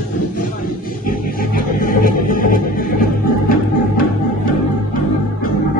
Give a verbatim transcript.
(no speech)